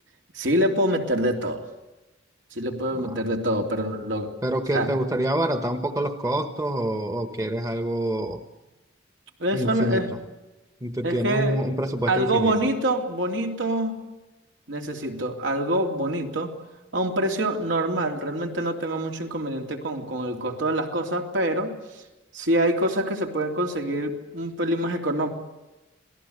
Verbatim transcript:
Sí le puedo meter de todo. Sí le puedo meter de todo, pero lo, o Pero que te sea, gustaría abaratar un poco los costos o, o quieres algo eso es, infinito. Y tú es tienes un, un que presupuesto algo infinito. bonito, bonito, necesito algo bonito a un precio normal. Realmente no tengo mucho inconveniente con, con el costo de las cosas, pero sí hay cosas que se pueden conseguir un pelín más económico.